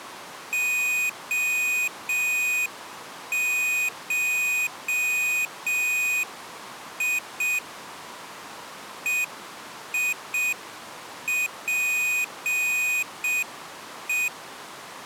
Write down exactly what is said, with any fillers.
(no speech)